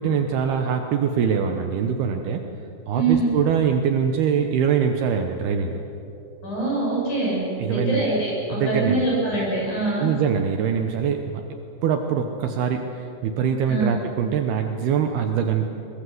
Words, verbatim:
నేను చాలా హ్యాపీగా ఫీల్ అయ్యేవాడినండి. ఎందుకు అనంటే ఆఫీస్ హుహు. కూడా ఇంటి నుంచే ఇరవై నిమిషాలే అండి డ్రైవింగ్. ఓహ్! ఓకే. ఇరవై దగ్గరే నిమి అయితే ఒక దగ్గరనే రకంగా అండి. చెప్పాలంటే. ఆ! నిజంగానే ఇరవై నిమిషాలే. మ ఎప్పుడప్పుడు ఒక్కసారి విపరీతమైన హ్మ్. ట్రాఫిక్ ఉంటే మాక్సిమం అర్ధ గం